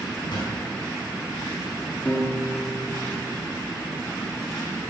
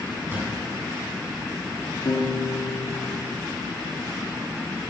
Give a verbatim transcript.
(no speech)